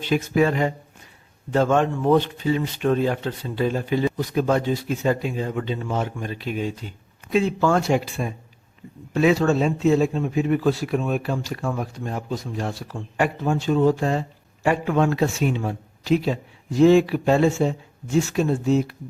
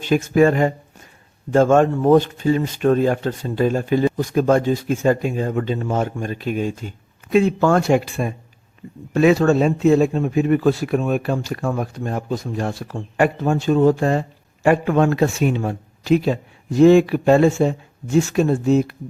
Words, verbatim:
Shakespeare है, the world most film story after Cinderella film. उसके बाद जो इसकी सेटिंग है वो डेनमार्क में रखी गई थी। इसके जी पांच एक्ट्स हैं। प्ले थोड़ा लेंथी है लेकिन मैं फिर भी कोशिश करूंगा कम से कम वक्त में आपको समझा सकूं। एक्ट वन शुरू होता है। एक्ट वन का सीन वन, ठीक है, ये एक पैलेस है जिसके नज़दीक